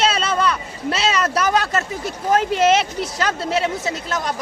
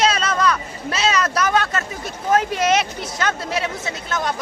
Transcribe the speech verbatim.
अलावा मैं दावा करती हूँ कि कोई भी एक भी शब्द मेरे मुंह से निकला हुआ